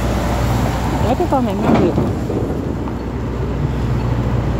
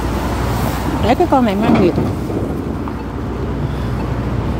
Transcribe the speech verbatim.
Lấy cái con này mang việc.